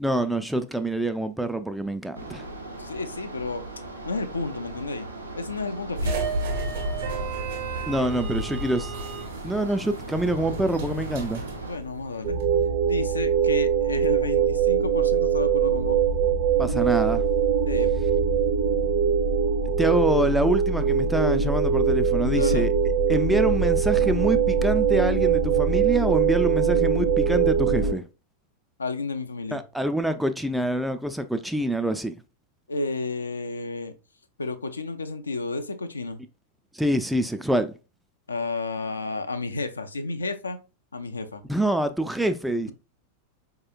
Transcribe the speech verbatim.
No, no, yo caminaría como perro porque me encanta. Sí, sí, pero no es el punto, ¿me entendéis? Ese no es el punto. No, no, pero yo quiero... No, no, yo camino como perro porque me encanta. Bueno, vamos a darle. Dice que el veinticinco por ciento está de acuerdo con vos. Pasa nada. Eh. Te hago la última que me están llamando por teléfono. Dice, ¿enviar un mensaje muy picante a alguien de tu familia o enviarle un mensaje muy picante a tu jefe? A alguien de mi familia. Ah, alguna cochina, alguna cosa cochina, algo así. Eh, ¿Pero cochino en qué sentido? ¿De ese cochino? Sí, sí, sexual. Uh, a mi jefa. Si es mi jefa, a mi jefa. No, a tu jefe.